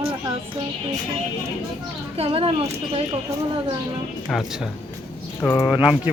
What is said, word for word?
Camera নষ্ট তাই কথা বলা যায় না। আচ্ছা, তো নাম কি?